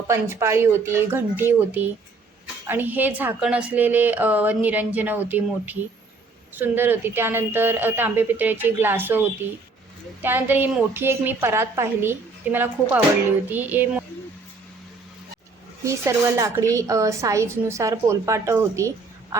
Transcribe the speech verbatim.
पंचपाळी होती, घंटी होती आणि हे झाकण असलेले निरंजनं होती मोठी, सुंदर होती. त्यानंतर तांबे पितळेची ग्लासं होती. त्यानंतर ही मोठी एक मी परात पाहिली, ती मला खूप आवडली होती. हे ही सर्व लाकडी साईजनुसार पोलपाट होती